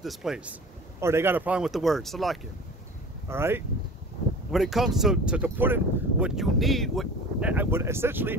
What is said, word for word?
this place, or they got a problem with the word Salakia. All right. When it comes to, to, to putting what you need, what, what essentially